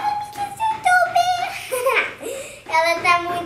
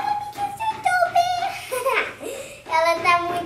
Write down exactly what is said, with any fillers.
Ela tá muito